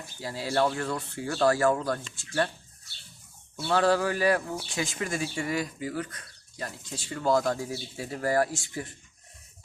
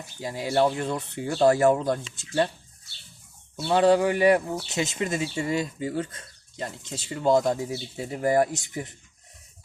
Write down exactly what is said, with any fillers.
Yani ele avuca zor sığıyor. Daha yavrular, cikcikler. Bunlar da böyle bu keşbir dedikleri bir ırk. Yani keşbir bağdarlı dedikleri veya ispir